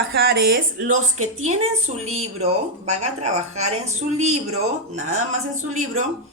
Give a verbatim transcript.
trabajar es los que tienen su libro, van a trabajar en su libro, nada más en su libro,